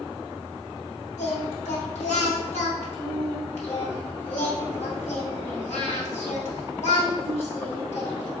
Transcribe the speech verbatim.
Temperatura, lekker wat in mijn laatje, dan moest je